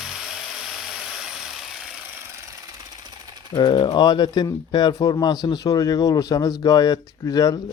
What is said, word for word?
E, aletin performansını soracak olursanız gayet güzel.